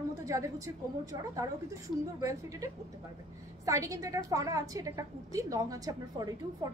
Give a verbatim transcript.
মতো যাদের হচ্ছে কোমর চড়া তারাও কিন্তু সুন্দর ওয়েল ফিটেডে করতে পারবেন। সাইডে কিন্তু এটার ফাড়া আছে, এটা একটা কুর্তি, লং আছে আপনার ফর্টি টু